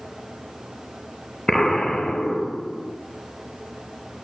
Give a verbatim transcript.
(no speech)